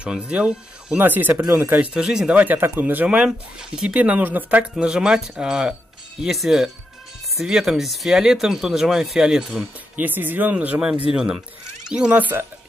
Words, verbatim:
Он сделал. У нас есть определенное количество жизни. Давайте атакуем, нажимаем. И теперь нам нужно в такт нажимать. А, если цветом здесь фиолетовым, то нажимаем фиолетовым. Если зеленым, нажимаем зеленым. И у нас